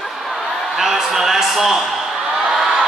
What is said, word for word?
Now it's my last song.